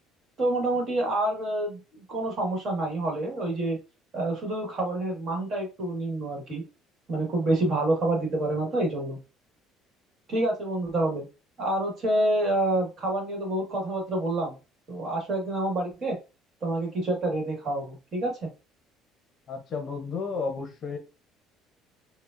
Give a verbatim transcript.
তো মোটামুটি আর আ কোন সমস্যা নাই হলে। ওই যে আ শুধু খাবারের মানটা একটু নিম্ন আরকি। মানে খুব বেশি ভালো খাবার দিতে পারে না তো এইজন্য। ঠিক আছে বন্ধু তাহলে। আর হচ্ছে আ খাবার নিয়ে তো বহুত কথাবার্তা বললাম। তো আসো একদিন আমার বাড়িতে, তোমাকে কিছু একটা রেঁধে খাওয়াবো। ঠিক আছে? আচ্ছা বন্ধু, অবশ্যই।